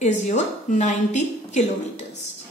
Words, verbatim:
is your ninety kilometers.